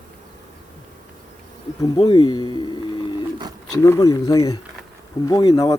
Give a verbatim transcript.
분봉이 지난번 영상에 분봉이 나왔